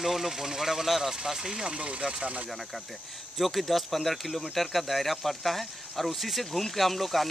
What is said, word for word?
लो लो भुनगढ़ वाला रास्ता से ही हम लोग उधर से आना जाना करते हैं, जो कि दस पंद्रह किलोमीटर का दायरा पड़ता है और उसी से घूम के हम लोग आने